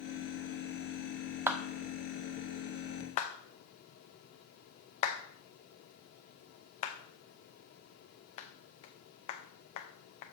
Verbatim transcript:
(no speech)